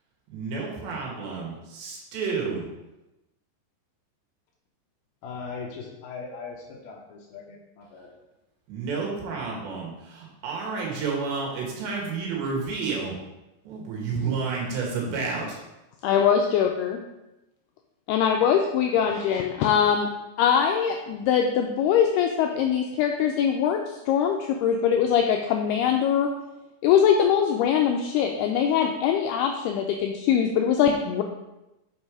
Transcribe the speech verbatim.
No problem. Stu. I just, I, I stepped out for a second. My bad. No problem. All right, Joel, it's time for you to reveal. What were you lying to us about? I was Joker. And I was Qui-Gon Jinn. Um, I, the, the boys dressed up in these characters, they weren't stormtroopers, but it was like a commander. It was like the most random shit. And they had any option that they could choose, but it was like